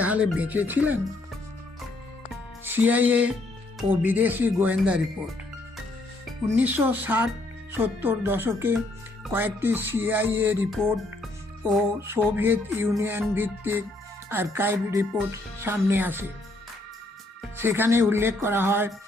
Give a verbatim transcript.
হালে বেঁচে ছিলেন? সিআইএ ও বিদেশি গোয়েন্দা রিপোর্ট। উনিশশো ষাট সত্তর দশকে কয়েকটি সিআইএ রিপোর্ট ও সোভিয়েত ইউনিয়ন ভিত্তিক আর্কাইভ রিপোর্ট সামনে আসে। সেখানে উল্লেখ করা হয়